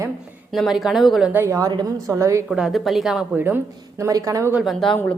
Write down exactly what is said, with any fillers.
இந்த மாதிரி கனவுகள் வந்தால் யாரிடமும் சொல்லவே கூடாது, பலிக்காமல் போயிடும். இந்த மாதிரி கனவுகள் வந்தால் உங்களுக்கு